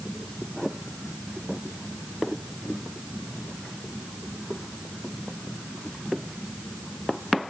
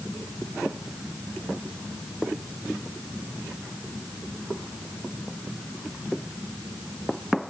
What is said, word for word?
(no speech)